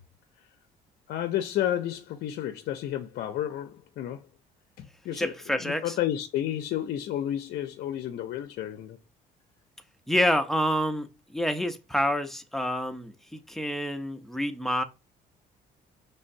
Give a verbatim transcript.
Uh, does uh, this Professor X, does he have power, or you know? Because Said Professor what X. I say, he's al- he's always is always in the wheelchair. And Yeah, um, yeah, his powers. Um, he can read my